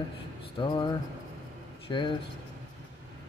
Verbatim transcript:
star, chest,